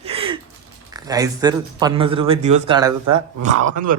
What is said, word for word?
काहीच तर पन्नास रुपये दिवस काढायचा होता भावांवर